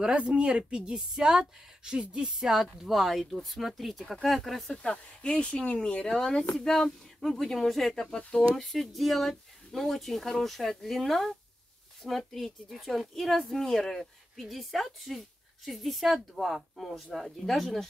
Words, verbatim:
Размеры пятьдесят, шестьдесят два идут. Смотрите, какая красота. Я еще не мерила на себя. Мы будем уже это потом все делать. Но очень хорошая длина. Смотрите, девчонки. И размеры пятьдесят, шестьдесят два можно одеть. Mm-hmm. Даже на